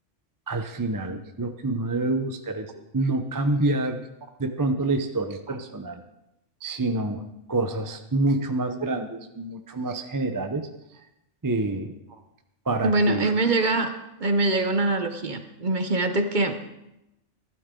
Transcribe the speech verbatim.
Al final, lo que uno debe buscar es no cambiar de pronto la historia personal, sino cosas mucho más grandes, mucho más generales, eh, para Bueno, ahí que me llega, ahí me llega una analogía. Imagínate que